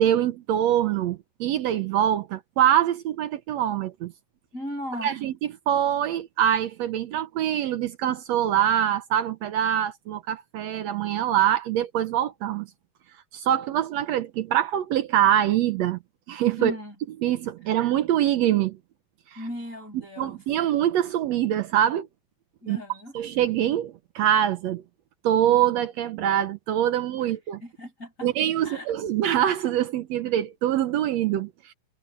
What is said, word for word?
deu em torno, ida e volta, quase cinquenta quilômetros. Nossa. A gente foi, aí foi bem tranquilo, descansou lá, sabe, um pedaço, tomou café da manhã lá e depois voltamos. Só que você não acredita que para complicar a ida, foi hum. muito difícil, era muito íngreme. Meu Deus. Então, tinha muita subida, sabe? Uhum. Então, eu cheguei em casa toda quebrada, toda moída. Nem os meus braços eu sentia direito, tudo doído.